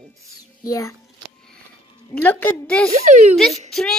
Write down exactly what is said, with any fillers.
Yeah. Look at this. Ooh. This train.